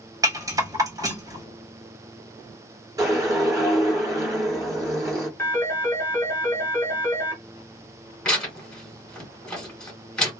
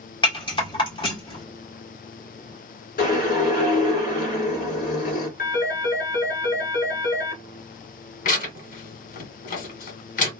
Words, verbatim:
(no speech)